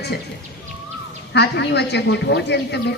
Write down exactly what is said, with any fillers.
છે હાથની વચ્ચે ગોઠવો જે રીતે